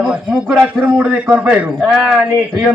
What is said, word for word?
ముగ్గురు అక్షరం మూడు దిక్కుని పోయారు